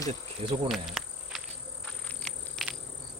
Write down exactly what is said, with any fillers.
근데 계속 오네.